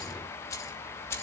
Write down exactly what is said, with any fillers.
(no speech)